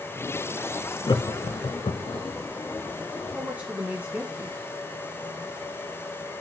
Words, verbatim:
How much do the maids get you?